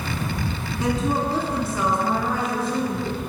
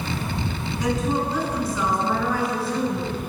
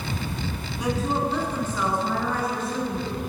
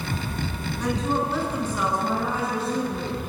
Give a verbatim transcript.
and to uplift themselves by rising simply.